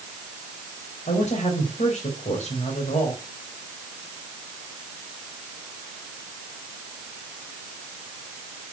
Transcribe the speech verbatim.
I want to have him first, of course, or not at all.